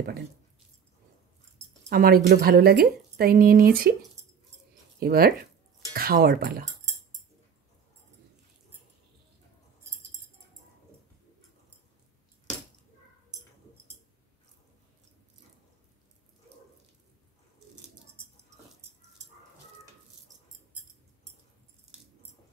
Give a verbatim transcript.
পারেন। আমার এগুলো ভালো লাগে তাই নিয়ে নিয়েছি। এবার খাওয়ার পালা।